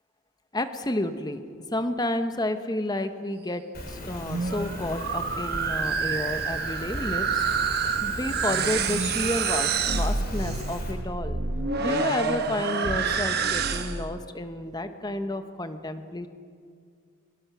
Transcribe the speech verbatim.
Absolutely. Sometimes I feel like we get uh, so caught up in uh, our everyday lives, we forget the sheer vast, vastness of it all. Do you ever find yourself getting lost in that kind of contemplative